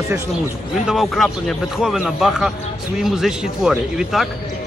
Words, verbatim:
класичну музику. Він давав краплення Бетховена, Баха в свої музичні твори. І відтак